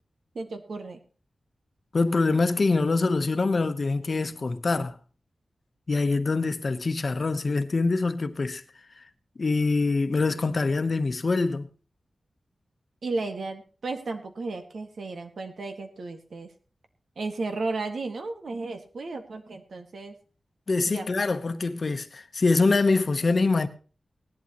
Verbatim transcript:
¿Se te ocurre? Pues el problema es que si no lo soluciono me lo tienen que descontar. Y ahí es donde está el chicharrón, ¿sí me entiendes? Porque pues y me lo descontarían de mi sueldo. Y la idea, pues tampoco sería que se dieran cuenta de que tuviste ese error allí, ¿no? Ese descuido, porque entonces, Pues sí, ya, claro, porque pues si es una de mis funciones, imagínate.